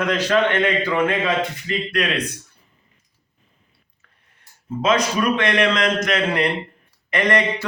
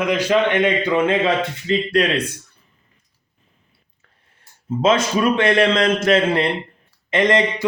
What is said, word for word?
Arkadaşlar elektronegatiflik deriz. Baş grup elementlerinin elektron